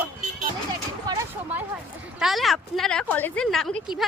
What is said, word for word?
তাহলে আপনারা কলেজের নামকে কিভাবে